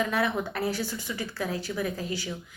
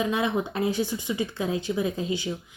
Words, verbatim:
करणार आहोत आणि अशी सुटसुटीत करायची बरं का ही शेव.